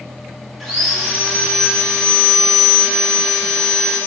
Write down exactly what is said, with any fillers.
(no speech)